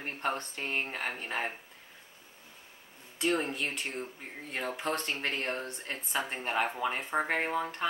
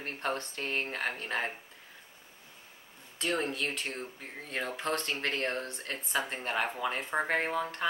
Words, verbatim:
be posting. I mean, I'm doing YouTube, you know, posting videos. It's something that I've wanted for a very long time.